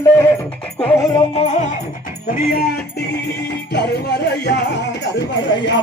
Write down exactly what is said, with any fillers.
கோலம்மா கரியாட்டி கருவறையா கருவறையா